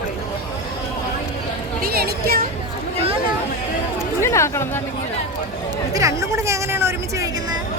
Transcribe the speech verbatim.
ഇത് രണ്ടും കൂടെ ഞാൻ എങ്ങനെയാണ് ഒരുമിച്ച് കഴിക്കുന്നത്?